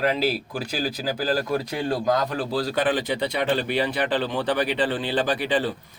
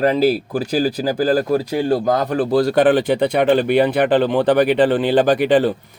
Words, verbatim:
రండి. కుర్చీలు, చిన్నపిల్లల కుర్చీలు, మాఫులు, బోజుకర్రలు, చెత్త చాటలు, బియ్యం చాటలు, మూత బకెటలు, నీళ్ళ బకెటలు,